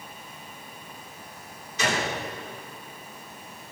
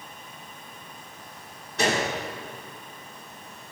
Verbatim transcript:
(no speech)